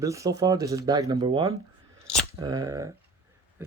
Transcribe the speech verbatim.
built so far. This is bag number one. Uh,